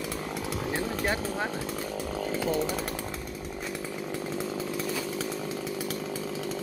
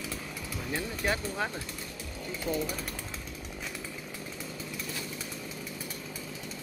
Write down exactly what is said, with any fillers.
mà nhánh nó chết cũng hết rồi, nó khô hết rồi.